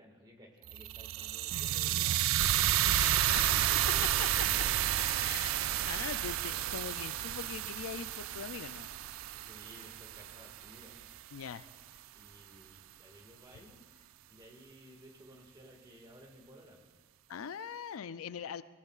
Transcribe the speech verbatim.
Ah, entonces como que tú porque quería ir por tu amiga, ¿no? Sí, estoy casado así. Ya. Y ahí yo va ahí. Y ahí de hecho conocí a la que ahora es mi polola. Ah, en, en el